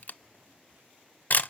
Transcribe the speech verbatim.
(no speech)